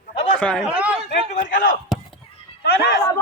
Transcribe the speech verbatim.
Fine.